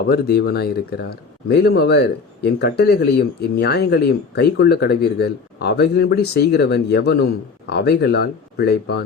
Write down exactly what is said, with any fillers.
அவர் தேவனாய் இருக்கிறார். மேலும் அவர் என் கட்டளைகளையும் என் நியாயங்களையும் கை கொள்ள கடவீர்கள், அவைகளின்படி செய்கிறவன் எவனும் அவைகளால் பிழைப்பான்.